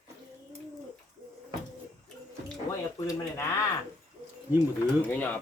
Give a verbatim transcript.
โอ้ยเอาปืนมาเลยนะยิงมือถือไม่หยาบ